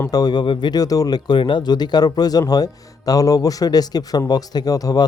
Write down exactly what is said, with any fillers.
নামটা ওইভাবে ভিডিওতে উল্লেখ করি না। যদি কারো প্রয়োজন হয় তাহলে অবশ্যই ডেসক্রিপশন বক্স থেকে অথবা